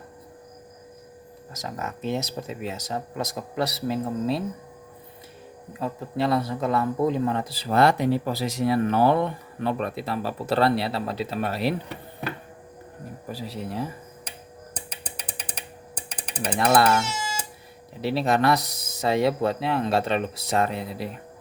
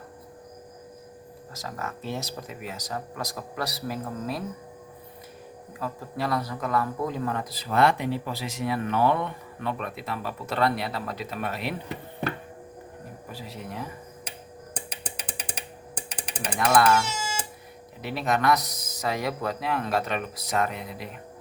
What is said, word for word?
pasang kaki ya seperti biasa, plus ke plus, min ke min. Outputnya langsung ke lampu lima ratus watt. Ini posisinya nol, nol berarti tanpa putaran ya, tanpa ditambahin. Ini posisinya nggak nyala. Jadi ini karena saya buatnya nggak terlalu besar ya, jadi